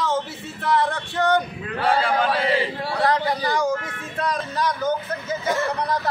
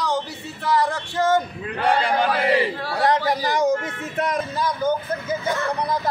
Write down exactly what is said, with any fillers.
ओबीसीचा आरक्षण मराठ्यांना ओबीसीचा लोकसंख्येच्या प्रमाणात